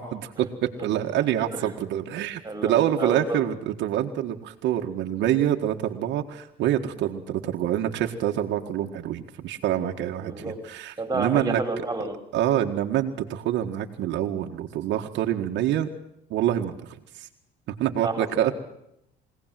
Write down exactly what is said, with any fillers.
لا، أنهي أحسن في دول؟ في لا الأول وفي الآخر الافضل. بت- بتبقى أنت اللي مختار من المية تلاتة أربعة، وهي تختار من تلاتة أربعة لأنك شايف تلاتة أربعة كلهم حلوين، فمش فارقة معاك أي واحد فيهم. بالظبط، فده إنما حاجة حلوة إنك فعلا. آه إنما أنت تاخدها معاك من الأول وتقول لها اختاري من المية، والله ما هتخلص. أنا بقول صح. لك آه.